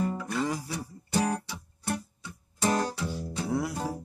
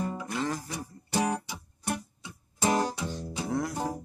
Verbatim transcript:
Mm-hmm.